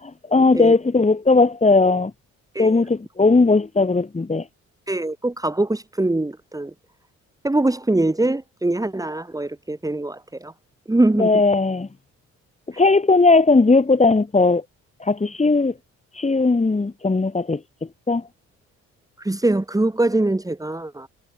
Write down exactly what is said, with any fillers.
아 네. 네. 저도 못 가 봤어요. 네. 너무 저 너무 멋있다 그러던데. 네. 꼭 가 보고 싶은 어떤 해 보고 싶은 일들 중에 하나 뭐 이렇게 되는 것 같아요. 네. 캘리포니아에선 뉴욕보다는 더 가기 쉬우 쉬운 경로가 돼 있겠죠? 글쎄요. 그것까지는 제가